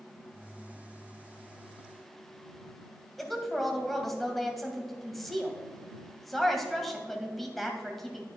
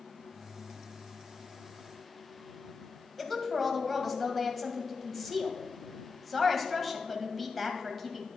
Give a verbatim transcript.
It looked for all the world as though they had something to conceal. Sorry, Strushik couldn't beat that for keeping